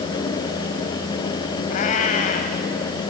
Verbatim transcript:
(no speech)